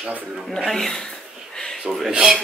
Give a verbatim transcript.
Ja, für den noch. Nein. So wie ich.